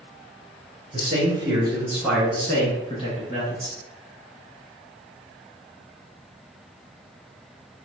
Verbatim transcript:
The same fears have inspired the same protective methods.